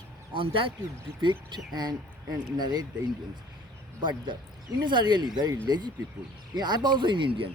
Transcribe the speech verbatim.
On that you depict and, and narrate the Indians. But the Indians are really very lazy people. Yeah, I'm also an Indian.